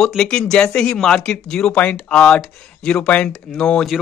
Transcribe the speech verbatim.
लेकिन जैसे ही market zero point आठ, जीरो पॉइंट नौ,